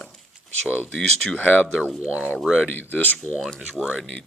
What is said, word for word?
So these two have their one already. This one is where I need